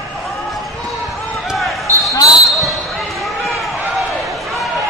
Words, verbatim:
Stop.